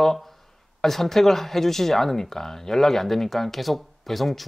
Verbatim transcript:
아직 선택을 해주시지 않으니까, 연락이 안 되니까 계속 배송 중